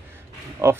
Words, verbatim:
auf